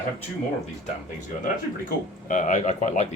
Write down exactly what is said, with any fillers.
I have two more of these damn things going. They're actually pretty cool. Uh, I, I quite like these.